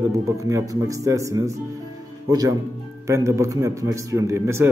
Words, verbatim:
bu bakımı yaptırmak isterseniz, hocam ben de bakım yaptırmak istiyorum diye mesela